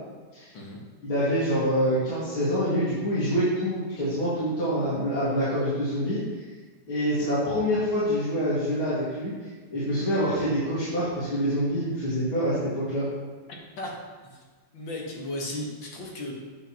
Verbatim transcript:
Il avait genre, heu, quinze seize ans et lui, du coup, il jouait tout, quasiment tout le temps à Bla à Black Ops deux Zombies et c'est la première fois que j'ai joué à ce jeu-là avec lui et je me souviens avoir fait des cauchemars parce que les zombies, ils me faisaient peur à cette époque-là. Mec, moi aussi, je trouve que